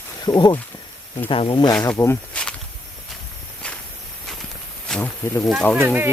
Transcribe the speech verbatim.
โอ้ยทางทางของเมืองครับผมเอาเห็ดละงูเอาเลยเมื่อกี้